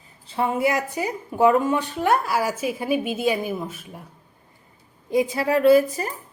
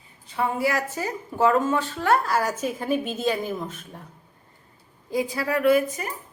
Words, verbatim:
সঙ্গে আছে গরম মশলা আর আছে এখানে বিরিয়ানির মশলা। এছাড়া রয়েছে